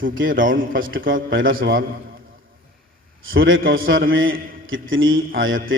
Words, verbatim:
क्योंकि round first का पहला सवाल, सूरह कौसर में कितनी आयतें